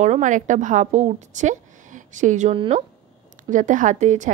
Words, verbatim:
গরম আর একটা ভাপও উঠছে, সেই জন্য যাতে হাতে